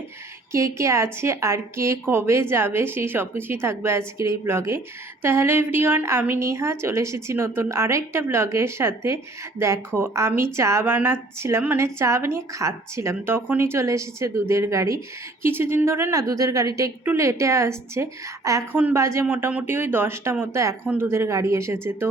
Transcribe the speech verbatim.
কে কে আছে আর কে কবে যাবে সেই সব কিছুই থাকবে আজকের এই ব্লগে। তো হ্যালো এভরিওয়ান, আমি নেহা চলে এসেছি নতুন আরও একটা ব্লগের সাথে। দেখো আমি চা বানাচ্ছিলাম, মানে চা বানিয়ে খাচ্ছিলাম, তখনই চলে এসেছে দুধের গাড়ি। কিছুদিন ধরে না দুধের গাড়িটা একটু লেটে আসছে, এখন বাজে মোটামুটি ওই দশটা মতো, এখন দুধের গাড়ি এসেছে। তো